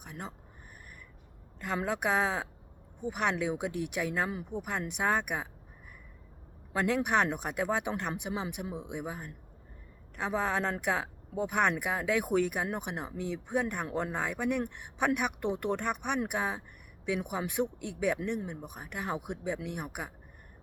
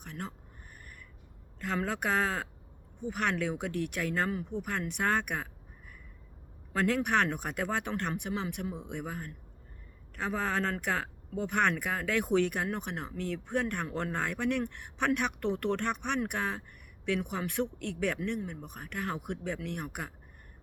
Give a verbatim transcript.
ค่ะเนาะทำแล้วก็ผู้ผ่านเร็วก็ดีใจนำผู้ผ่านซ่ากะวันแห่งผ่านหรอกค่ะแต่ว่าต้องทำสม่ำเสมอเลยว่าถ้าว่าอันนั้นก็บ่ผ่านก็ได้คุยกันเนาะค่ะเนาะมีเพื่อนทางออนไลน์พันแห่งพันทักโตโตทักพันก็เป็นความสุขอีกแบบนึงแม่นบ่ค่ะถ้าเฮาคิดแบบนี้เฮาก็